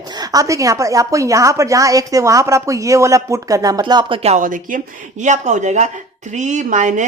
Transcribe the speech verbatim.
आप देखिए यहाँ पर आपको यहाँ पर जहां एक्स है वहां पर आपको ये वाला पुट करना है, मतलब आपका क्या होगा देखिए ये आपका हो जाएगा थ्री माइनस